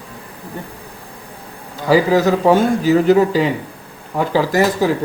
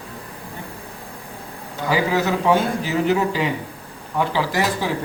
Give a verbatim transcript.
High pressure pump zero zero ten. आज करते हैं इसको रिपेयर।